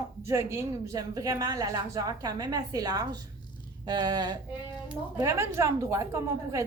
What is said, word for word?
jogging. J'aime vraiment la largeur, quand même assez large. Euh, euh, non, vraiment une jambe droite, comme on pourrait dire.